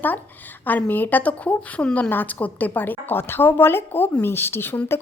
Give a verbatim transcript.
তার আর মেয়েটা তো খুব সুন্দর নাচ করতে পারে, কথাও বলে খুব মিষ্টি, শুনতে